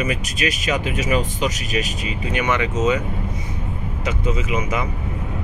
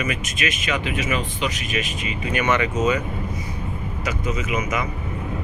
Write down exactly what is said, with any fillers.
mieć trzydzieści, a ty będziesz miał sto trzydzieści. Tu nie ma reguły. Tak to wygląda.